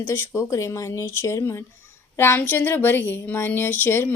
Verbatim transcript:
संतोष कोकरे माननीय चेअरमन, रामचंद्र बर्गे माननीय चेअरमन,